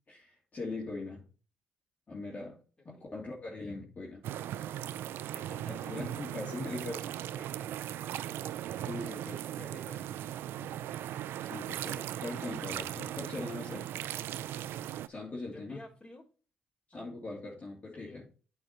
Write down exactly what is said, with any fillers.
चलिए कोई ना। अब मेरा अब कंट्रोल कर ही लेंगे, कोई ना। नहीं कर कब चलना सर? शाम को चलते हैं ना? आप फ्री हो? शाम को कॉल करता हूँ, ठीक है।